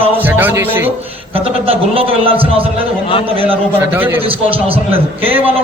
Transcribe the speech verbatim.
పెద్ద పెద్ద గుళ్ళోకి వెళ్లాల్సిన అవసరం లేదు, వంద వంద వేల రూపాయల టికెట్ తీసుకోవాల్సిన అవసరం లేదు. కేవలం